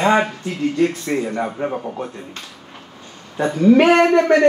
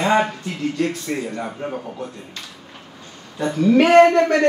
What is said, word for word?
I heard T D Jakes say, and I've never forgotten it, that many, many